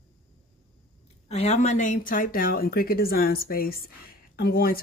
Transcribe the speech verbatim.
I have my name typed out in Cricut Design Space. I'm going to